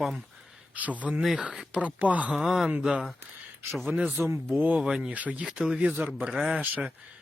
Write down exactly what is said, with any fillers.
вам, що в них пропаганда, що вони зомбовані, що їх телевізор бреше,